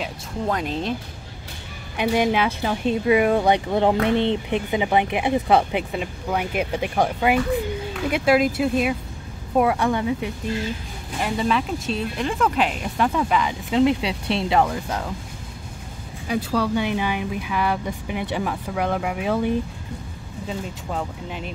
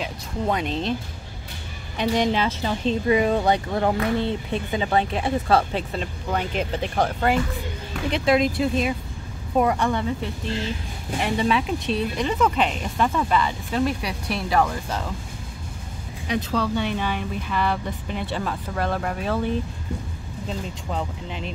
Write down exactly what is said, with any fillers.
twenty. And then National Hebrew, like little mini pigs in a blanket. I just call it pigs in a blanket, but they call it Frank's. You get thirty-two here for eleven fifty. And the mac and cheese, it is okay. It's not that bad. It's gonna be fifteen dollars though. And twelve ninety-nine, we have the spinach and mozzarella ravioli. It's gonna be twelve ninety-nine.